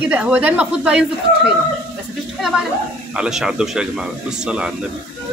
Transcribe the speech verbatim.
كده هو ده المفروض بقى ينزل في الطحينه، بس مفيش طحينه بقى. معلش على الدوشه يا جماعه، بالصلاه على النبي.